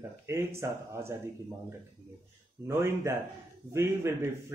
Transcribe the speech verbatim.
तक एक साथ आज़ादी की मांग रखेंगे, knowing that we will be free